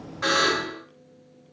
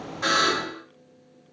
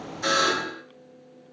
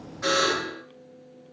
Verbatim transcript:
(no speech)